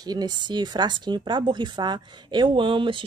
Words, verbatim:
aqui nesse frasquinho para borrifar. Eu amo esse